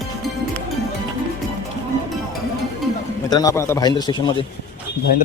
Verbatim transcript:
मित्रांनो आपण आता भाईंदर स्टेशनमध्ये भाईंदर